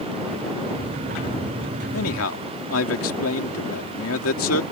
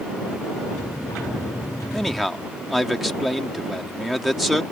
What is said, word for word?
Anyhow, I've explained to Vladimir that Sir